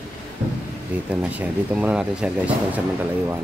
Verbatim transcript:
Dito na siya. Dito muna natin siya guys. Kung samantala iwan.